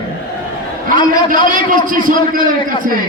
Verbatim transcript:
আমরা দাবি করছি সরকারের কাছে